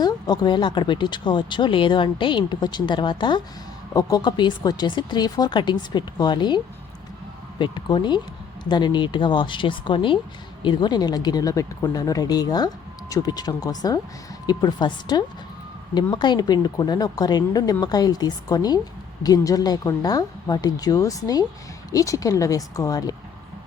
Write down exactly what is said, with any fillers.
ఒకవేళ అక్కడ పెట్టించుకోవచ్చు, లేదు అంటే ఇంటికి వచ్చిన తర్వాత ఒక్కొక్క పీస్కి వచ్చేసి త్రీ ఫోర్ కటింగ్స్ పెట్టుకోవాలి. పెట్టుకొని దాన్ని నీట్గా వాష్ చేసుకొని ఇదిగో నేను ఇలా గిన్నెలో పెట్టుకున్నాను రెడీగా చూపించడం కోసం. ఇప్పుడు ఫస్ట్ నిమ్మకాయని పిండుకున్నాను. ఒక రెండు నిమ్మకాయలు తీసుకొని గింజలు లేకుండా వాటి జ్యూస్ని ఈ చికెన్లో వేసుకోవాలి.